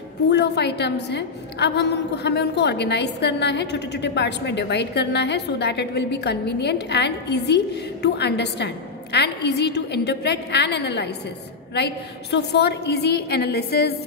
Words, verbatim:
Pool of items हैं। अब हम उनको हमें उनको ऑर्गेनाइज करना है, छोटे छोटे पार्ट्स में डिवाइड करना है, so that it will be convenient and easy to understand and easy to interpret and analysis, right. So for easy analysis